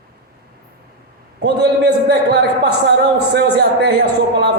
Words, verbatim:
Quando ele mesmo declara que passarão os céus e a terra e a sua palavra